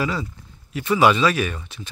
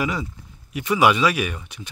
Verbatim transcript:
는 잎은 마주나기예요. 지금